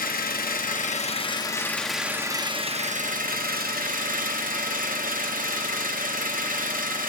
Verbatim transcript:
(no speech)